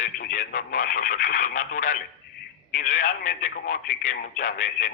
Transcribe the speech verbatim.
destruyendo nuestros recursos naturales. Y realmente, como expliqué muchas veces,